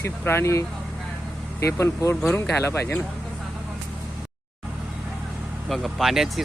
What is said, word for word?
प्राणी ते पण पोट भरून खायला पाहिजे ना. बघा पाण्याची